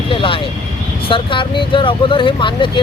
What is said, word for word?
आहे. सरकारने जर अगोदर हे मान्य केलं